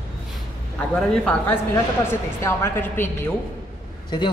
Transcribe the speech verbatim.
Agora me fala, quais as melhores tatuagens você tem? Você tem uma marca de pneu, você tem